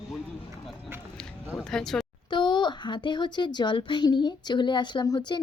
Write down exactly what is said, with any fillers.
কোথায় চল তো হাতে হচ্ছে জলপাই নিয়ে চলে আসলাম হচ্ছে